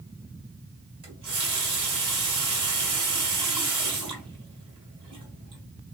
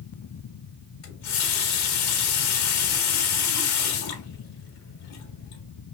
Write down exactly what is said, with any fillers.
(no speech)